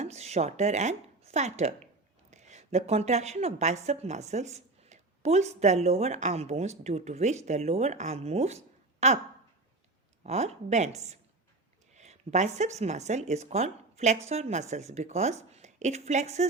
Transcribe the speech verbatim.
shorter and fatter. The contraction of bicep muscles pulls the lower arm bones, due to which the lower arm moves up or bends. Biceps muscle is called flexor muscles because it flexes